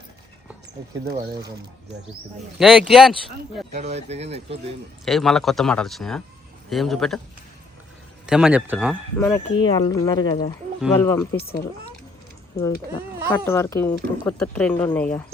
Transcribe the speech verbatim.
మళ్ళీ కొత్త మాట వచ్చినాయా? ఏం చూపెట్ట తెమ్మని చెప్తున్నా. మనకి వాళ్ళు ఉన్నారు కదా, వాళ్ళు పంపిస్తారు. ఇట్లా కట్ వర్క్ ఇప్పుడు కొత్త ట్రెండ్ ఉన్నాయి.